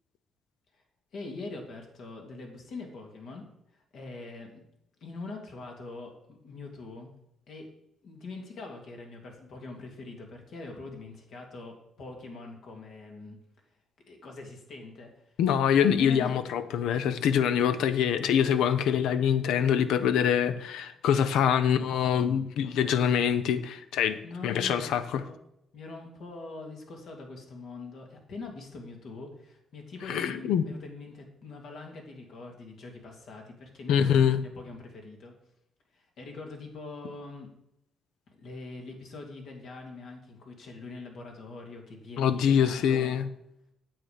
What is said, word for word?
E ieri ho aperto delle bustine Pokémon e in una ho trovato Mewtwo e dimenticavo che era il mio pers- Pokémon preferito perché avevo proprio dimenticato Pokémon come mm, cosa esistente. No, io, io li amo E troppo invece, ti giuro ogni volta che... Cioè io seguo anche le live Nintendo lì per vedere cosa fanno, gli aggiornamenti, cioè mi no, io piace un mi sacco. ero, mi ero un po' discostato da questo mondo e appena ho visto Mewtwo mi è tipo mm, venuta in mente una valanga di ricordi di giochi passati perché Mewtwo è proprio il Mhm. mio Pokémon preferito. E ricordo tipo mm, le- gli episodi degli anime anche in cui c'è lui nel laboratorio che viene Oddio, sì. inviato.